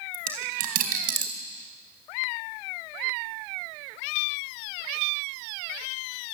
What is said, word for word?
(no speech)